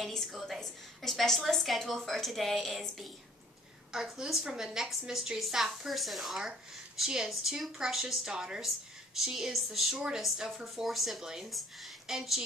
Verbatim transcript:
any school days. Our specialist schedule for today is B. Our clues from the next mystery staff person are: she has two precious daughters, she is the shortest of her four siblings, and she